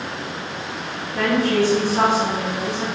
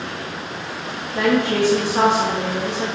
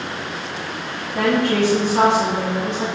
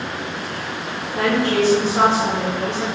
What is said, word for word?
Land racing starts on November second.